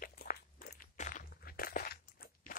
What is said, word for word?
(no speech)